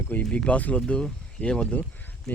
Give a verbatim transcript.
ఈ బిగ్ బాస్లు వద్దు ఏమొద్దు.